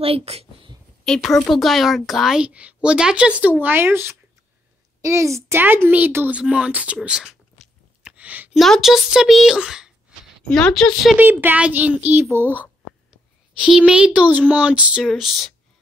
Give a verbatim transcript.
like a purple guy or a guy. Well, that's just the wires. And his dad made those monsters. Not just to be, not just to be bad and evil. He made those monsters